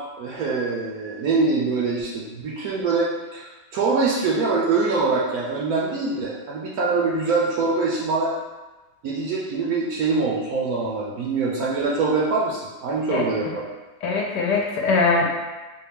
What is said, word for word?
e, ne bileyim böyle işte bütün böyle çorba istiyorum ya böyle öğün olarak yani önden değil de hani bir tane böyle güzel bir çorba için bana yetecek gibi bir şeyim oldu son zamanlarda. Bilmiyorum sen güzel çorba yapar mısın? Hangi çorba yapar? Evet evet. Ee...